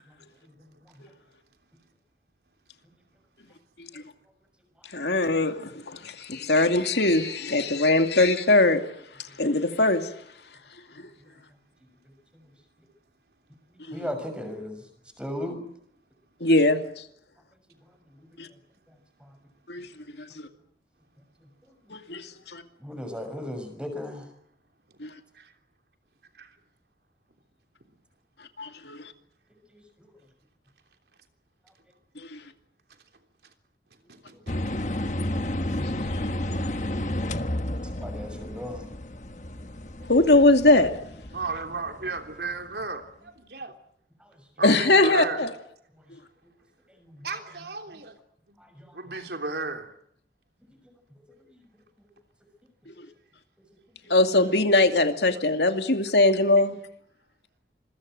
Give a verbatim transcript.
All right. Third and two at the Ram thirty-third. End of the first. We got kicking. Is still Luke? Yeah. Who is that? Who is Dicker? Who door was that? Oh, they knocked me out the damn girl. Joe. What beat you behind? Oh, so B Knight got a touchdown. That's what you were saying, Jamal?